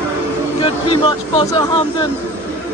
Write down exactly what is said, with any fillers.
Good, pretty much Buzzer Hamden.